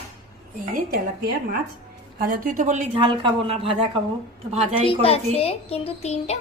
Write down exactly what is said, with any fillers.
এই যে তেলাপিয়া মাছ ভাজা। তুই তো বললি ঝাল খাবো না, ভাজা খাবো, তো ভাজাই করেছি। কিন্তু তিনটে